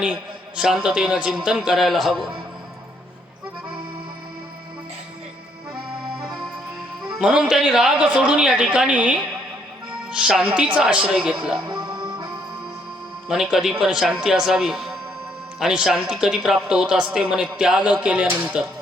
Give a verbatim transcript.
शांततेनं चिंतन करायला हवं। म्हणून त्यांनी राग सोडून या ठिकाणी शांतीचा आश्रय घेतला। म्हणे कधी पण शांती असावी, आणि शांती कधी प्राप्त होत असते म्हणे त्याग केल्यानंतर।